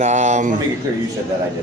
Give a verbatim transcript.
Um, I want to make it clear you said that, I did.